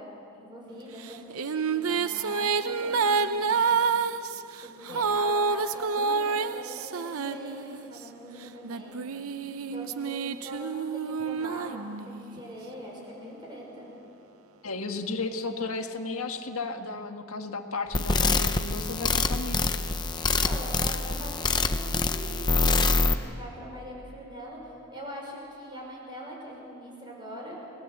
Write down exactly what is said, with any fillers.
In this sweet madness, all this glorious sadness that brings me to my knees. É, e os direitos autorais também, acho que da, da, no caso da parte da música vai ter família. Eu acho que a mãe dela, que administra agora,